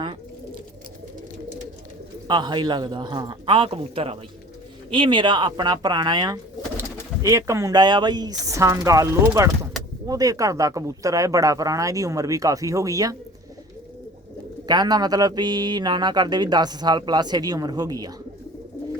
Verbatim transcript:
ਆਹ ਹੀ ਲੱਗਦਾ। ਹਾਂ ਆਹ ਕਬੂਤਰ ਆ ਬਾਈ, ਇਹ ਮੇਰਾ ਆਪਣਾ ਪੁਰਾਣਾ ਆ। ਇਹ ਇੱਕ ਮੁੰਡਾ ਆ ਬਾਈ ਸਾਂਗਾ ਲੋਹਗੜ੍ਹ ਤੋਂ, ਉਹਦੇ ਘਰ ਦਾ ਕਬੂਤਰ ਆ। ਇਹ ਬੜਾ ਪੁਰਾਣਾ, ਇਹਦੀ ਉਮਰ ਵੀ ਕਾਫੀ ਹੋ ਗਈ ਆ। ਕਹਿਣ ਦਾ ਮਤਲਬ ਵੀ ਨਾ ਨਾ ਕਰਦੇ ਵੀ ਦਸ ਸਾਲ ਪਲੱਸ ਇਹਦੀ ਉਮਰ ਹੋ ਗਈ ਆ।